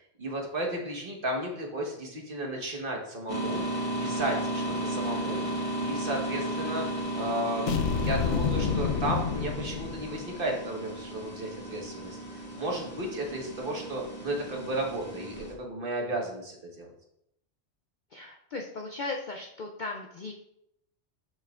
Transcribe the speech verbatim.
И вот по этой причине там мне приходится действительно начинать самому писать что-то самому. И, соответственно, а, я думаю, что там у меня почему-то не возникает проблем, чтобы взять ответственность. Может быть, это из-за того, что, ну, это как бы работа, и это как бы моя обязанность это делать. То есть получается, что там, где